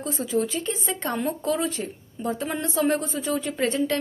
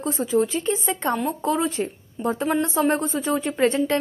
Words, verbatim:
को सूचौछि कि से काम करूछि वर्तमान समय को सूचौछि प्रेजेंट टाइम